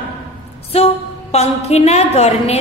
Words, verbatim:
શું પંખીના ઘરને